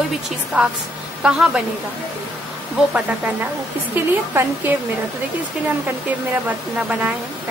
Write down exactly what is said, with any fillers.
कोई भी चीज का अक्स कहाँ बनेगा वो पता करना है। वो किसके लिए? Concave mirror. तो देखिए इसके लिए हम कनकेव मिरर बनाए हैं।